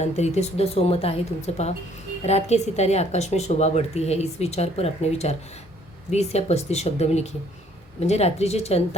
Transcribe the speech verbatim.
नंतर इथे सुद्धा सोमत आहे तुमचं पहा। रात के सितारे आकाश में शोभा बढ़ती है, इस विचार पर अपने विचार बीस या पस्तीस शब्द में लिखिए। म्हणजे रात्रीचे चंद